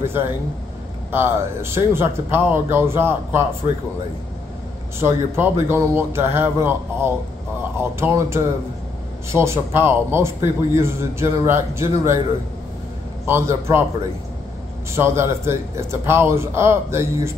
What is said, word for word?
everything, uh, it seems like the power goes out quite frequently. So you're probably going to want to have an al uh, alternative source of power. Most people use a genera generator on their property, so that if the if the power's up, they use